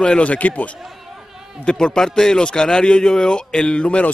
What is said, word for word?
de los equipos. De, por parte de los canarios yo veo el número